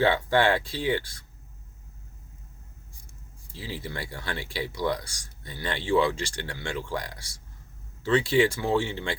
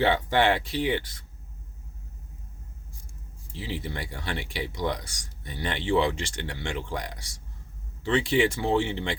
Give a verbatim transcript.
got five kids, you need to make one hundred K plus. And now you are just in the middle class. Three kids more, you need to make